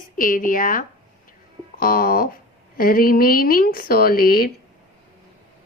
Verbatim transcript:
area of remaining solid